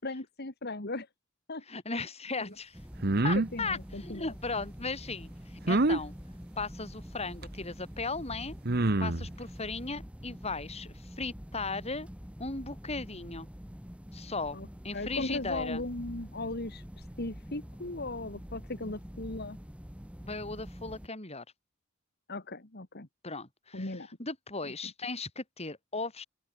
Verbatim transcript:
frango sem frango. Não é certo? Hum? Pronto, mas sim. Hum? Então, passas o frango, tiras a pele, né? Hum. Passas por farinha e vais fritar um bocadinho. Só, em okay. frigideira. Algum óleo específico ou pode ser aquele da fula? O da fula que é melhor. Ok, ok. Pronto. Combinado. Depois tens que ter ovos